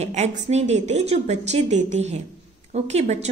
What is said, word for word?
Eggs नहीं देते, जो बच्चे देते हैं। ओके बच्चों